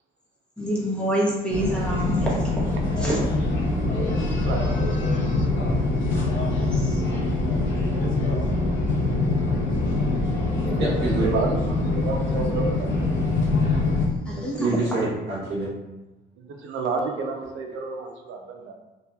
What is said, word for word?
The voice bass around it. Ya, gitu Pak. Ini bisa actually. itu చిన్న logic ఎలా miss అవుతారో నాకు కూడా అర్థం కాదు